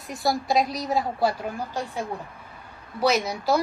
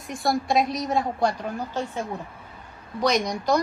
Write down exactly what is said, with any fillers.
si son tres libras o cuatro, no estoy segura. Bueno, entonces